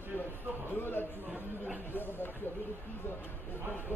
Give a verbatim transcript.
Deux, là, tu as battu à deux reprises.